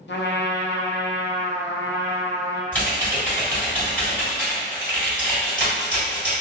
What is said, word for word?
(no speech)